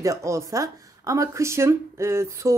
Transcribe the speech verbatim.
de olsa. Ama kışın e, soğuk